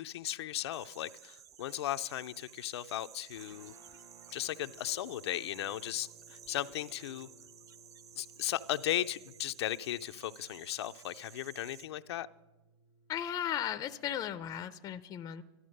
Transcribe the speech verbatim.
do things for yourself. Like, when's the last time you took yourself out to just like a, a solo date, you know, just something to so, a day to just dedicated to focus on yourself. Like, have you ever done anything like that? I have. It's been a little while. It's been a few months.